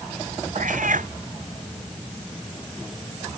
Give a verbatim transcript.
(no speech)